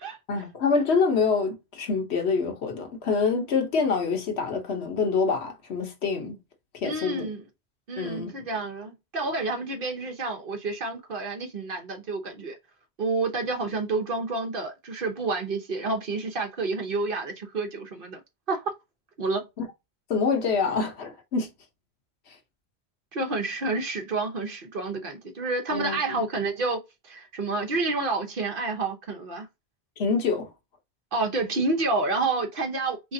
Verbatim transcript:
哎，他们真的没有什么别的娱乐活动，可能就电脑游戏打的可能更多吧，什么 Steam、P S 五，嗯嗯，嗯，是这样的。但我感觉他们这边就是像我学商科，然后那群男的，就感觉，哦，大家好像都装装的，就是不玩这些，然后平时下课也很优雅的去喝酒什么的，服了，怎么会这样？就很很死装，很死装的感觉。就是他们的爱好可能就什么，就是那种老钱爱好可能吧。品酒。哦，对，品酒，然后参加